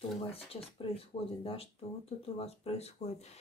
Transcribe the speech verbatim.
что у вас сейчас происходит, да, что тут у вас происходит.